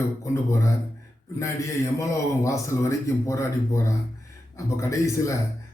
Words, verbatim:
கொண்டு போகிறார். பின்னாடியே யமலோகம் வாசல் வரைக்கும் போராடி போகிறான். அப்போ கடைசியில்